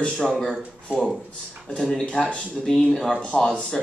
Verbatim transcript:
stronger forwards, attempting to catch the beam in our paws.